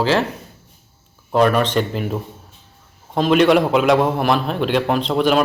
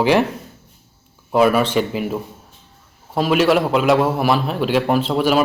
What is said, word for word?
Okay কৰ্ণৰ ছেদ বিন্দু। সম বুলি ক'লে সকলোবিলাক বাহু সমান হয়, গতিকে পঞ্চভুজত আমাৰ